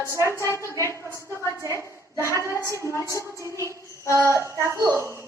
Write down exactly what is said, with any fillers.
ସ୍ୱୟଂ ଚାଳିତ ଗେଟ୍ ପ୍ରସ୍ତୁତ କରିଥାଏ, ଯାହାଦ୍ୱାରା ସେ ମଣିଷକୁ ଚିହ୍ନି ତାକୁ